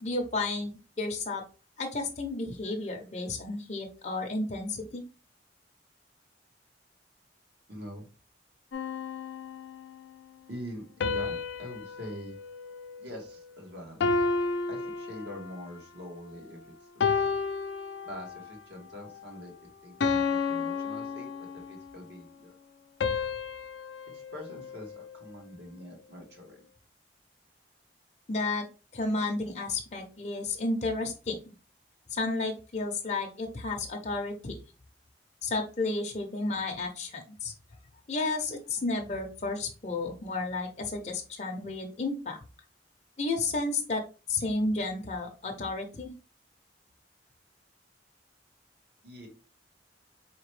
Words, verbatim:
Do you find yourself adjusting behavior based on heat or intensity? You know, in in that, I would say yes as well. I think shade or more slowly if it's too hot. But if it's gentle sunlight, it takes me into the emotional state that the physical behavior. Its presence feels uh, commanding yet nurturing. That commanding aspect is interesting. Sunlight feels like it has authority, subtly shaping my actions. Yes, it's never forceful, more like a suggestion with impact. Do you sense that same gentle authority? Yeah,